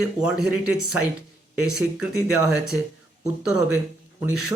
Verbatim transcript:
World heritage site এই স্বীকৃতি দেওয়া হয়েছে? উত্তর হবে উনিশশো